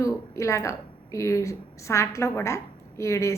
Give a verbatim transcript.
ఇలాగ ఈ షార్ట్లో కూడా ఏడేసి